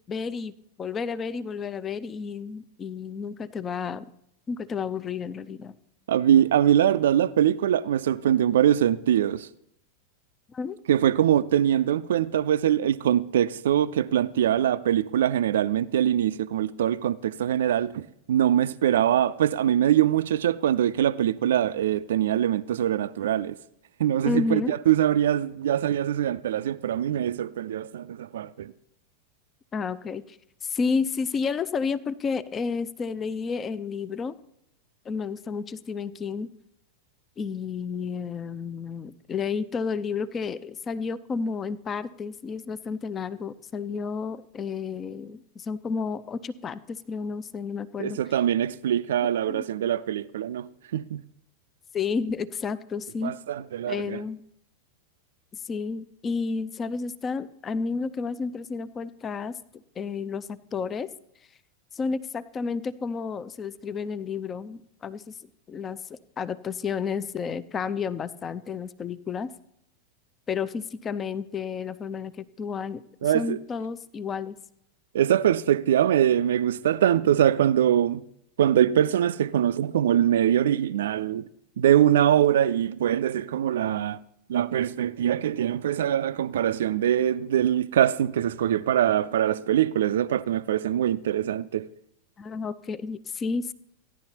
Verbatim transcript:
ver y volver a ver y volver a ver y, y nunca te va, nunca te va a aburrir en realidad. A mí, a mí la verdad la película me sorprendió en varios sentidos, Ujú. que fue como teniendo en cuenta pues el, el contexto que planteaba la película generalmente al inicio, como el, todo el contexto general, no me esperaba, pues a mí me dio mucho shock cuando vi que la película eh, tenía elementos sobrenaturales. No sé si pues Ujú. ya tú sabrías, ya sabías eso de antelación, pero a mí me sorprendió bastante esa parte. Ah, ok. Sí, sí, sí, ya lo sabía porque este, leí el libro. Me gusta mucho Stephen King y em, leí todo el libro que salió como en partes y es bastante largo. Salió, eh, son como ocho partes, creo, no sé, no me acuerdo. Eso también explica la duración de la película, ¿no? Sí, exacto, Es sí. bastante larga. Pero sí, y sabes, está, a mí lo que más me impresionó fue el cast, eh, los actores. Son exactamente como se describe en el libro. A veces las adaptaciones eh, cambian bastante en las películas, pero físicamente, la forma en la que actúan, No, es- son todos iguales. esa perspectiva me, me gusta tanto, o sea, cuando, cuando hay personas que conocen como el medio original de una obra y pueden decir como la, la perspectiva que tienen pues a, a comparación de, del casting que se escogió para, para las películas, esa parte me parece muy interesante. Ah, ok, sí,